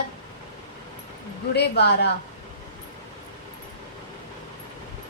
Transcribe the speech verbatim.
गुड़े बारह